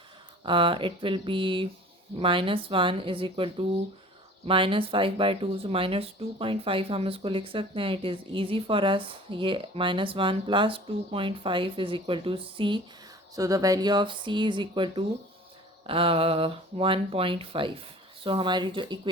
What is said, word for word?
uh, it will be minus one is equal to minus five by two, so minus two point five हम इसको लिख सकते हैं. It is easy for us. ये minus one plus two point five is equal to C. So the value of C is equal to one point five. सो हमारी जो equation